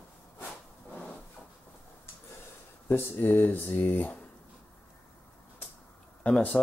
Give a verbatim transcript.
This is the M S I